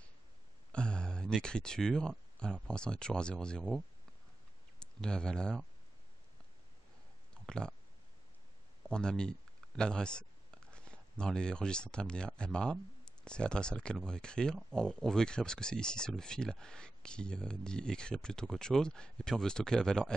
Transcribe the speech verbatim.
Euh, une écriture, alors pour l'instant on est toujours à zéro zéro de la valeur. Donc là on a mis l'adresse dans les registres intermédiaires M A, c'est l'adresse à laquelle on va écrire. On, on veut écrire parce que c'est ici c'est le fil qui euh, dit écrire plutôt qu'autre chose, et puis on veut stocker la valeur